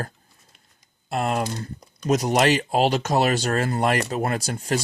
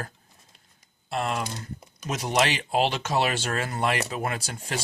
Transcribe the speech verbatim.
um, with light, all the colors are in light, but when it's in physical